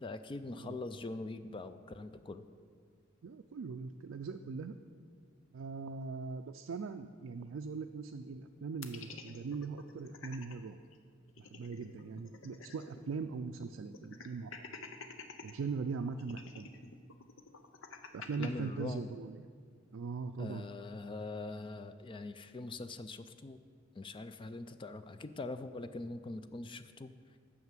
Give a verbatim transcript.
ده اكيد مخلص جون ويك بقى والكلام ده كله. لا كله الاجزاء كلها. آه بس انا يعني عايز اقول لك مثلا ايه الافلام اللي بميل لها اكتر، الافلام اللي هي الرعب بحبها جدا يعني، سواء افلام او مسلسلات الاثنين مع بعض. الجينرا دي عامه بحبها. افلام افلام الفانتازي الرعب. اه طبعا. آه يعني في مسلسل شفته، مش عارف هل انت تعرف، اكيد تعرفه ولكن ممكن ما تكونش شفته.